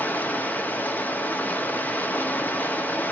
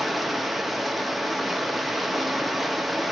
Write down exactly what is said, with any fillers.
(no speech)